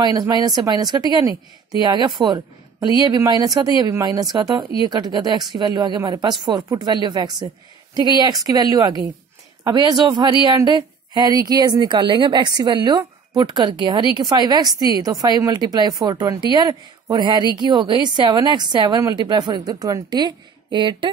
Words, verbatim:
Minus minus से minus cut गया नहीं तो ये आ गया फोर, मतलब ये भी माइनस का था ये भी माइनस का, तो ये कट गया तो एक्स की वैल्यू आ गई हमारे पास four, put value of x. ठीक है, ये एक्स की वैल्यू आ गई। अब as of Hari and Harry की एज निकालेंगे अब एक्स की वैल्यू पुट करके। हरी की फाइव एक्स थी तो five multiply four twenty year, और हैरी की हो गई seven x, seven multiply four twenty eight